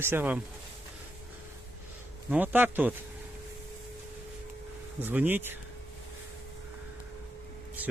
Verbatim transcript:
Вам. Ну отак тут. Дзвоніть.